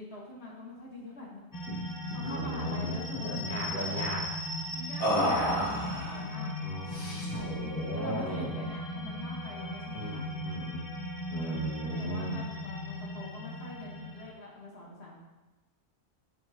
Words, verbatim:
โตขึ้นมาก็ไม่ค่อยดีเท่าไหร่พอเข้ามหาลัยแล้วถือว่ามันยากเลยยากมันยากเราก็จะอยู่ในนี้มันมากไปเราไม่สนุกเลยว่าตอนโตก็ไม่ค่อยเรียนเลขละมาสอนภาษา